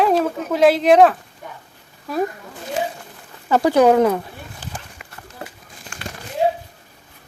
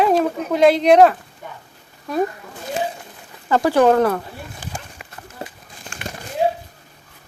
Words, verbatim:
നമുക്ക് കുലായി കയറാം. അപ്പോൾ ചോറിനോ?